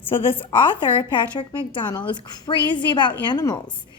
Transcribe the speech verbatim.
So this author, Patrick McDonnell, is crazy about animals.